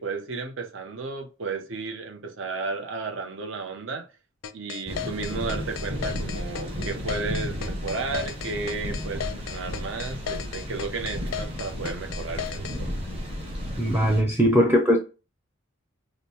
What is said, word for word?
puedes ir empezando, puedes ir empezar agarrando la onda y tú mismo darte cuenta como qué puedes mejorar, qué puedes funcionar más, este, qué es lo que necesitas para poder mejorar en esto. Vale, sí, porque pues